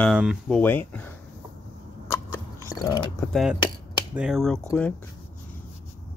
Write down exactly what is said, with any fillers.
Um, we'll wait. Just uh, put that there real quick.